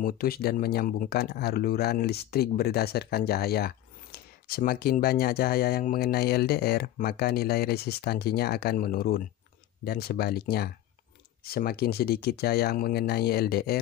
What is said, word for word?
memutus dan menyambungkan aliran listrik berdasarkan cahaya. Semakin banyak cahaya yang mengenai L D R, maka nilai resistansinya akan menurun. Dan sebaliknya, semakin sedikit cahaya yang mengenai L D R,